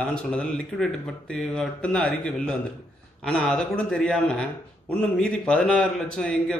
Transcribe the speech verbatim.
நான் சொன்னதில் லிக்விடேட் பற்றி மட்டும்தான் அறிக்கை வெளில வந்திருக்கு. ஆனால் அதை கூட தெரியாமல் இன்னும் மீதி பதினாறு லட்சம் எங்கே